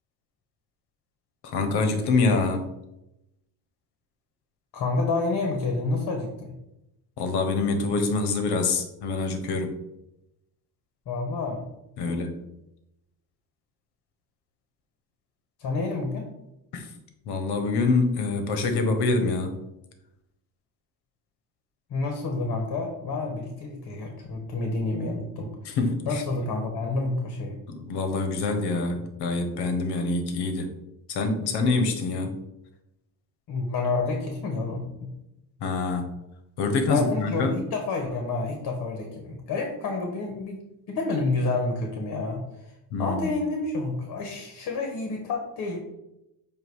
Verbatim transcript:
Kanka acıktım ya. Kanka daha yeni yemek yedin. Nasıl acıktın? Vallahi benim metabolizma hızlı biraz. Hemen acıkıyorum. Valla. Öyle. Sen ne yedin bugün? Vallahi bugün e, paşa kebabı yedim ya. Nasıldı kanka? Ben bir iki dakika ya. Unuttum yediğin yemeği unuttum. Nasıldı kanka? Beğendin mi paşayı? Vallahi güzeldi ya. Gayet beğendim yani. İyi, iyiydi. Sen sen ne yemiştin ya? Ben ördek yedim ya oğlum. Ha. Ördek nasıl Hayatımda hiç kanka? ördek ilk defa yedim ha. İlk defa ördek yedim. Garip kanka. Bir, bir, bilemedim güzel mi kötü mü ya. Mantı Hmm. yenilmiş ama aşırı iyi bir tat değil.